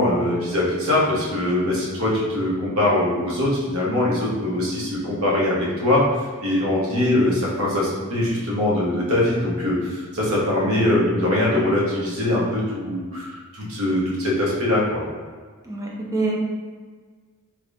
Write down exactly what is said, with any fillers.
euh, vis-à-vis de ça, parce que bah, si toi tu te compares aux autres, finalement les autres peuvent aussi se comparer avec toi et envier euh, certains aspects justement de, de ta vie. Donc euh, ça, ça permet euh, de rien de relativiser un peu tout, tout, ce- tout cet aspect-là, quoi. Ouais, et